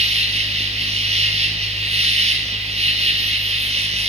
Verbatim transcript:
(no speech)